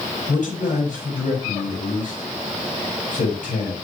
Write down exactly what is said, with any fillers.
What's your guidance for directing me, at least? Said Tad.